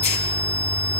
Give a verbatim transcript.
(no speech)